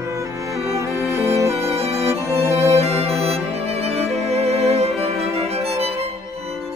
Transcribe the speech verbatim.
(no speech)